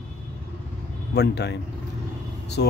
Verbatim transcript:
one time. So